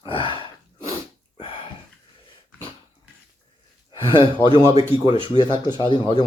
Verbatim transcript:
হজম হবে কি করে? শুয়ে থাকলে সারাদিন হজম